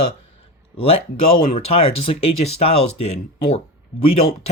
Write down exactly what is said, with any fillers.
let go and retire, just like A J Styles did. Or we don't